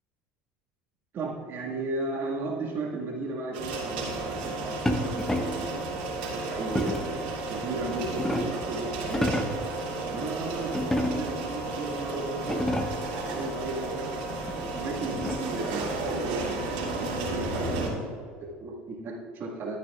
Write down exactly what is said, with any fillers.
طب يعني آه، هنقضي شويه في المدينه بقى كده، اي مدينه ممكن نشرح فيها الكلام ده. انما طبعا المدينه اكيد فيها برضه حاجات حلوه قوي هناك. الاماكن دي آه، يعني ممكن تبقى تروح في هناك شويه حاجات